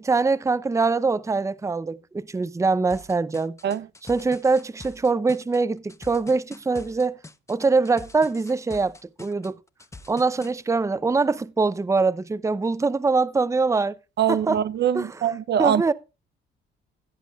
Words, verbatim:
Bir tane kanka Lara'da otelde kaldık. Üçümüz, Dilan, ben, Sercan. He? Sonra çocuklar çıkışta çorba içmeye gittik. Çorba içtik, sonra bize otele bıraktılar. Biz de şey yaptık, uyuduk. Ondan sonra hiç görmediler. Onlar da futbolcu bu arada. Çocuklar Bultan'ı falan tanıyorlar. Allah'ım kanka.